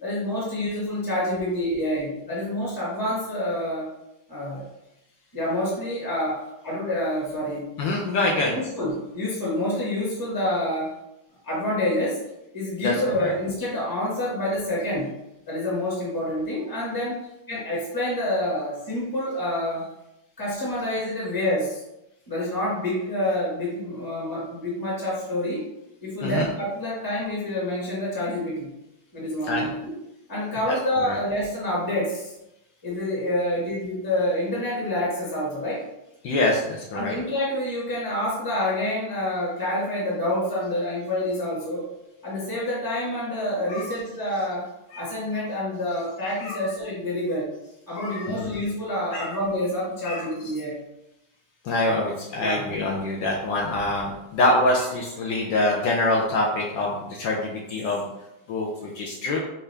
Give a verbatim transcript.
That is most useful ChatGPT A I. That is most advanced. Uh, uh, yeah, mostly. Uh, adv- uh, sorry, Mhm, Right, right. useful. Useful. Mostly useful. The advantages is gives That's uh, right. instant answer by the second. That is the most important thing, and then can explain the simple uh, customized ways. That is not big, uh, big, uh, mu- big much of story. If that Mm-hmm. particular time, if you mention the ChatGPT, that is one more thing, and covers That's the correct. lesson updates. It is, uh, it is the internet will access also, right? Yes, that's And correct. interactively, you can ask the again, uh, clarify the doubts and the inquiries also, and save the time and uh, research the assignment and the practice also it very well. About the most useful uh, advantages of ChatGPT. I, What uh, is I yeah, agree on you that one. Um, that was usually the general topic of the ChatGPT of books, which is true.